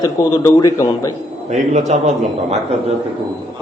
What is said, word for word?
কবুতর দৌড়ে কেমন ভাই? এগুলো চার পাঁচ ঘন্টা মাত্রা